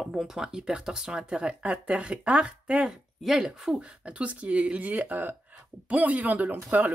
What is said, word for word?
Bon point, hypertension artérielle, fou, tout ce qui est lié euh, au bon vivant de l'empereur.